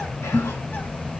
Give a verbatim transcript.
(no speech)